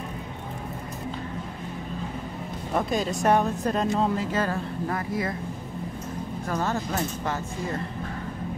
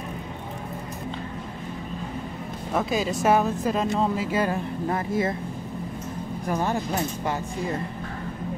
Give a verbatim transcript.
Okay, the salads that I normally get are not here. There's a lot of blank spots here.